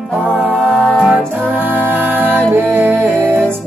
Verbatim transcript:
Our time is